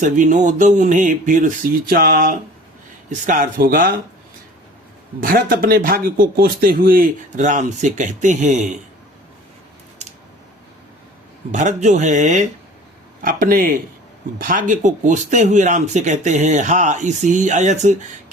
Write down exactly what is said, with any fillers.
विनोद उन्हें फिर सींचा। इसका अर्थ होगा, भरत अपने भाग्य को कोसते हुए राम से कहते हैं, भरत जो है अपने भाग्य को कोसते हुए राम से कहते हैं, हा इसी अयस